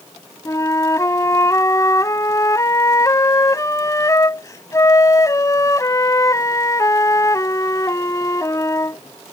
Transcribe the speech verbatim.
(no speech)